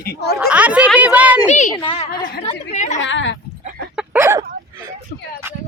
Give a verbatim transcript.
R C B ಬಂದಿ